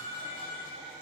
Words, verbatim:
(no speech)